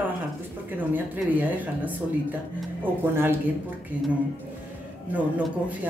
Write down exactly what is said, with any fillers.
trabajar pues porque no me atrevía a dejarla solita o con alguien porque no, no, no confiaba.